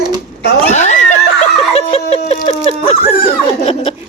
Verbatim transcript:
Tawa!